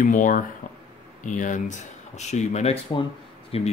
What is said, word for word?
more, and I'll show you my next one.